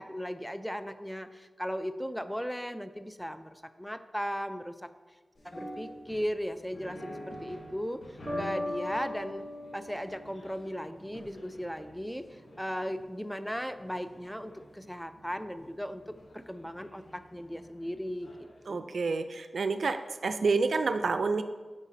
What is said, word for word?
Lagi aja anaknya, kalau itu nggak boleh, nanti bisa merusak mata, merusak cara berpikir, ya saya jelasin seperti itu ke dia dan, eee, saya ajak kompromi lagi, diskusi lagi, eee, gimana baiknya untuk kesehatan dan juga untuk perkembangan otaknya dia sendiri, gitu. Oke. Nah ini Kak, s SD ini kan enam tahun nih.